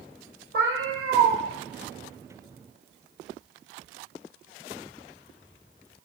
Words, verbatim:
(no speech)